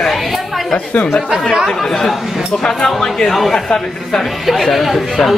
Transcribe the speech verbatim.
That's soon. That's soon. We'll pass out like in seven fifty-seven. seven fifty-seven.